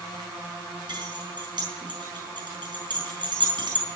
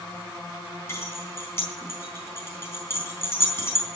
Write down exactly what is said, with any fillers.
(no speech)